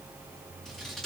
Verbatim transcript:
(no speech)